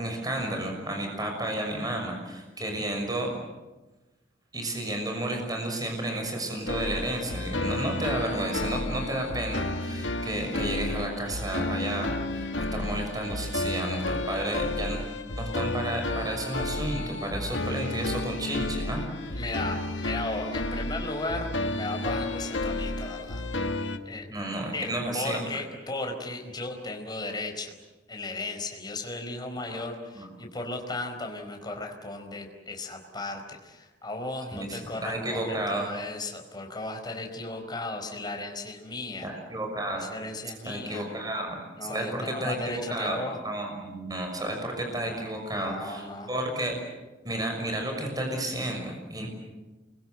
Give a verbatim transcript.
escándalo a mi papá y a mi mamá, queriendo y siguiendo molestando siempre en ese asunto de la herencia. No, no te da vergüenza, no, no te da pena que, que llegues a la casa allá a estar molestando. Si, si a nuestros padres ya no, no están para, para esos asuntos, para esos pleitos y esos conchinches, ¿ah? Mira, mira vos, en primer lugar me va bajando ese tonito, ¿verdad? Eh, no, no, eh, no es así. Porque, porque yo tengo derecho en la herencia, yo soy el hijo mayor y por lo tanto a mí me corresponde esa parte. A vos no te corresponde todo eso, porque vas a estar equivocado si la herencia es mía. Estás equivocado. Si la herencia es estás mía. equivocado. No, ¿sabes por qué estás equivocado? No, no, ¿sabes por qué estás equivocado? No, no. Porque mira, mira lo que estás diciendo. Y